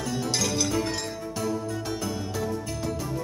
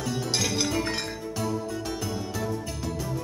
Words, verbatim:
(no speech)